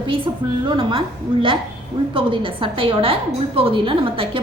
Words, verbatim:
பீஸை ஃபுல்லும் நம்ம உள்ள உள்பகுதியில் சட்டையோட உள்பகுதியில் நம்ம தைக்க